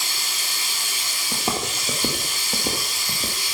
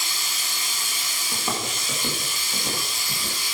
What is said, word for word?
(no speech)